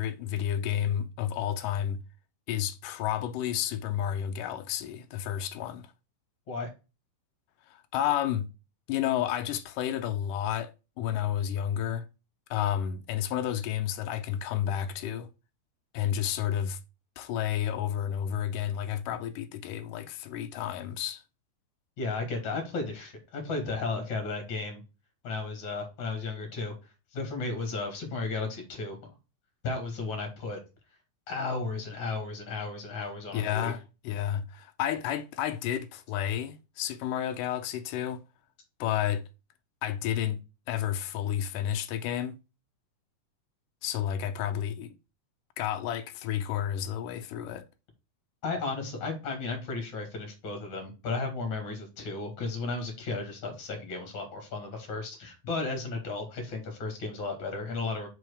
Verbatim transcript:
video game of all time is probably Super Mario Galaxy, the first one. Why? Um, you know, I just played it a lot when I was younger. Um, and it's one of those games that I can come back to and just sort of play over and over again. Like I've probably beat the game like three times. Yeah, I get that. I played the shit. I played the hell out of that game when I was uh when I was younger too. So for me, it was uh Super Mario Galaxy two. That was the one I put hours and hours and hours and hours on. Really. Yeah, yeah. I I I did play Super Mario Galaxy two, but I didn't ever fully finish the game. So like I probably got like three quarters of the way through it. I honestly, I, I mean, I'm pretty sure I finished both of them, but I have more memories with two because when I was a kid, I just thought the second game was a lot more fun than the first. But as an adult, I think the first game's a lot better, and a lot of